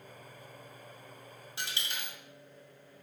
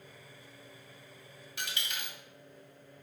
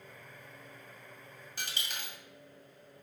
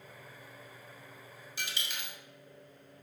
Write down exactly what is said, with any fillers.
(no speech)